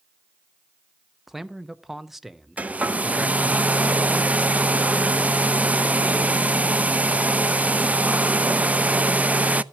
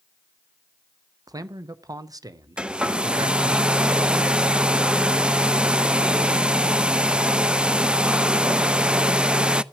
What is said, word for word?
Clambering upon the stand.